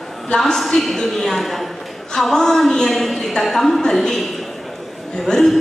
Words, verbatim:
plastic ದುನಿಯಾದ ಹವಾನಿಯಂತ್ರಿತ ತಂಪಲ್ಲಿ ಬೆವರು